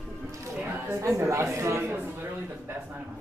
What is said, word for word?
And the last one is literally the best night of my life.